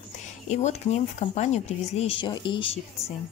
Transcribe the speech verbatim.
И вот к ним в компанию привезли еще и щипцы.